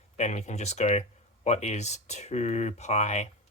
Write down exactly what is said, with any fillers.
then we can just go, what is two pi